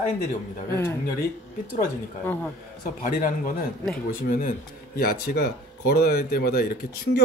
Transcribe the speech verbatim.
쌓인들이 옵니다. 음. 정렬이 삐뚤어지니까요. 어허. 그래서 발이라는 거는 네. 이렇게 보시면은 이 아치가 걸어다닐 때마다 이렇게 충격